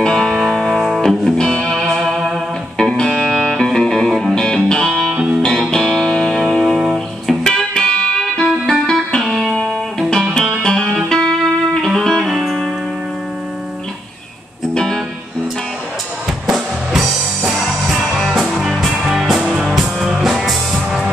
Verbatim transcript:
(no speech)